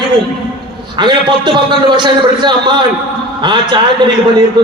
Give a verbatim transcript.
അങ്ങനെ പത്ത് പന്ത്രണ്ട് വർഷം പഠിച്ച അമ്മാവൻ ആ ചായക്കടിയിൽ പണിയെടുത്തു.